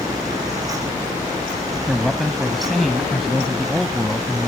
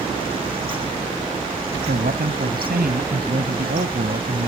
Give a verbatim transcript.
The weapons were the same as those of the old world.